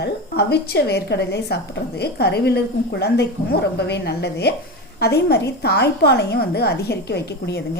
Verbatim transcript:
அவிச்ச வேர்க்கடலை சாப்பிட்றது கருவில் இருக்கும் குழந்தைக்கும் ரொம்பவே நல்லது. அதே மாதிரி தாய்ப்பாலையும் வந்து அதிகரிக்க வைக்கக்கூடியதுங்க.